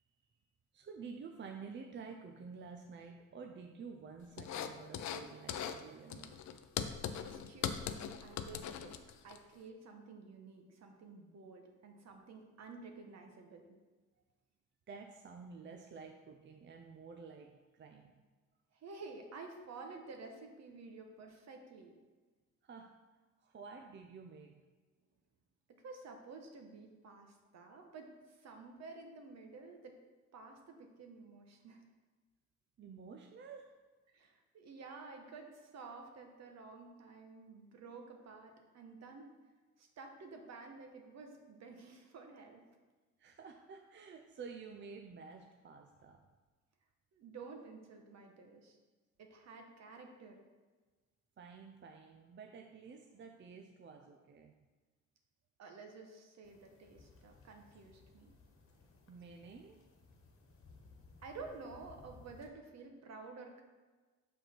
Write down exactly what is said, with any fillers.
So, did you finally try cooking last night or did you one sided order full experience? Excuse me, I told you. I crave something unique, something bold, and something unrecognizable. That sounds less like cooking and more like crime. Hey, I followed the recipe video perfectly. Ha! What did you make? It was supposed to be pasta, but somewhere in the middle, the pasta became emotional. Emotional? Yeah, it got soft at the wrong time, broke apart, and then stuck to the pan like it was begging for help. So you made mashed pasta. Don't insult my dish. It had character. Fine, fine, but at least the taste was okay. Uh, let's just say the taste uh, confused me. Meaning? I don't know uh, whether to feel proud or